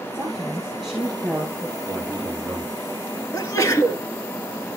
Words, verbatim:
Sometimes she would know.